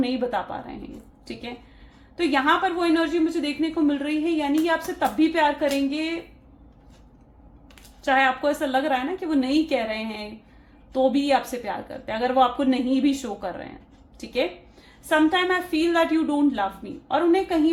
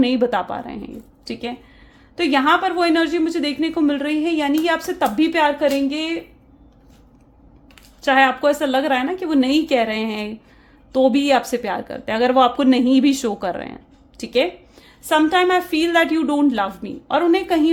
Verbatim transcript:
नहीं बता पा रहे हैं, ठीक है। तो यहां पर वो एनर्जी मुझे देखने को मिल रही है, यानी कि आपसे तब भी प्यार करेंगे चाहे आपको ऐसा लग रहा है ना कि वो नहीं कह रहे हैं, तो भी आपसे प्यार करते हैं, अगर वो आपको नहीं भी शो कर रहे हैं, ठीक है। Sometime I feel that you don't love me, और उन्हें कहीं